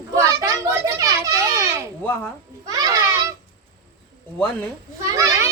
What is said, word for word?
गौतम बुद्ध कहते हैं वह वन